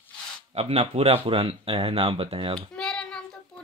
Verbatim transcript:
अपना पूरा पूरा नाम बताएं अब।